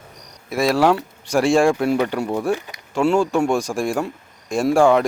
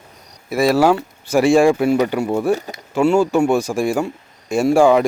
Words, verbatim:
இதையெல்லாம் சரியாக பின்பற்றும் போது தொண்ணூத்தொம்பது சதவீதம் எந்த ஆடு